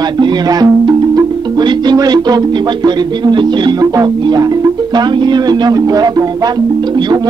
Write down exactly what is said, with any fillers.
Madira, Uri Tingo Cook, if I could have been the chill look off here. Come here and never go back. You